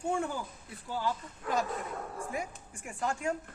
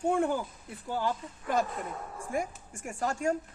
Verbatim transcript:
पूर्ण हो इसको आप प्राप्त करें। इसलिए इसके साथ ही हम